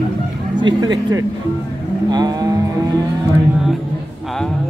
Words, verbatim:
See you later. Ah, ah.